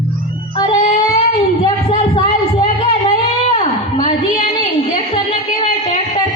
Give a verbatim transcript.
અરે ઇન્જેક્શન સાહેબ છે કે નહીં? માજી આને ઇન્જેક્શન ને કહેવાય, ટ્રેક્ટર